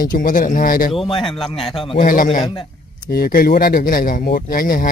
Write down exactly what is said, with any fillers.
Anh Trung có giai đoạn hai đây. Lúa mới hai mươi lăm ngày thôi mà. Mới hai mươi lăm ngày. Thì cây lúa đã được như này rồi, một nhánh này hai